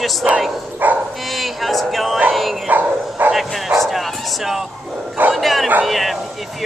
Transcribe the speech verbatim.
Just like, hey, how's it going, and that kind of stuff. So come on down and meet him if you're